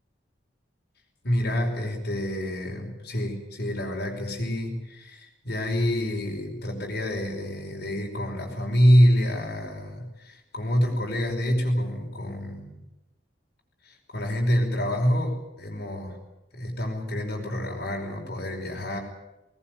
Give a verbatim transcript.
Mira, este, sí, sí, la verdad que sí. Ya ahí trataría de, de- de ir con la familia, con otros colegas, de hecho, con, con- con la gente del trabajo, hemos, estamos queriendo programarnos a poder viajar.